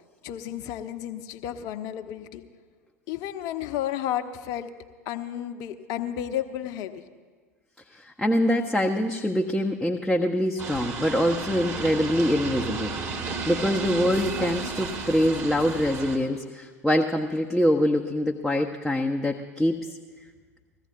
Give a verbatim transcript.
choosing silence instead of vulnerability, even when her heart felt unbe- unbearable heavy. And in that silence, she became incredibly strong, but also incredibly invisible. Because the world tends to praise loud resilience while completely overlooking the quiet kind that keeps